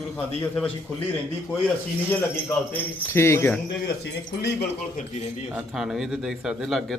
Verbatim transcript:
ਖਾਦੀ ਉੱਥੇ ਵਸ਼ੀ ਖੁੱਲੀ ਰਹਿੰਦੀ, ਕੋਈ ਰੱਸੀ ਨਹੀਂ ਜੇ ਲੱਗੀ ਗਲ ਤੇ ਵੀ, ਠੀਕ ਹੈ, ਮੂੰਹ ਤੇ ਵੀ ਰੱਸੀ ਨਹੀਂ, ਖੁੱਲੀ ਬਿਲਕੁਲ ਫਿਰਦੀ ਰਹਿੰਦੀ ਹੈ। ਆ ਥਣ ਵੀ ਤੇ ਦੇਖ ਸਕਦੇ ਲੱਗੇ